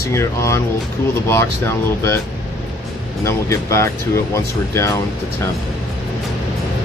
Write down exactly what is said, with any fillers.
it on, we'll cool the box down a little bit, and then we'll get back to it once we're down to temp.